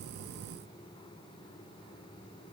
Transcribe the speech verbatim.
(no speech)